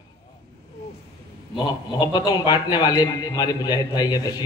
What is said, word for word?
मोहब्बतों बांटने वाले हमारे मुजाहिद भाई है।